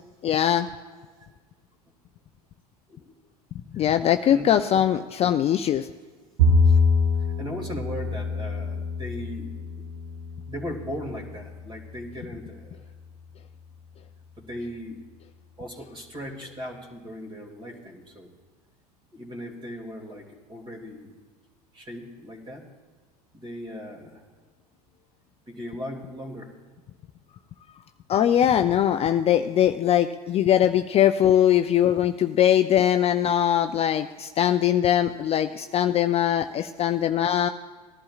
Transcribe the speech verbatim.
Yeah, yeah, that could Hmm. cause some some issues. And I wasn't aware that uh, they they were born like that. Like they didn't, uh, but they also stretched out during their lifetime. So even if they were like already shaped like that, they uh, became long, longer. Oh yeah, no, and they they like you gotta be careful if you are going to bathe them and not like standing them like stand them uh, stand them up